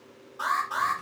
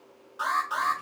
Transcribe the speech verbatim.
(no speech)